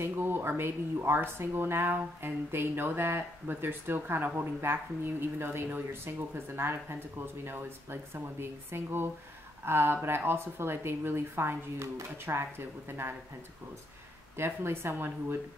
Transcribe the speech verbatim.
single, or maybe you are single now and they know that, but they're still kind of holding back from you even though they know you're single, because the Nine of Pentacles we know is like someone being single. Uh, but I also feel like they really find you attractive with the Nine of Pentacles. Definitely someone who would